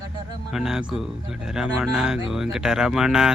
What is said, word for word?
Ramana go Venkataramana go Venkataramana